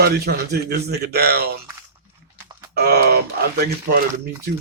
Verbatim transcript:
Somebody trying to take this nigga down. Um, I think it's part of the Me Too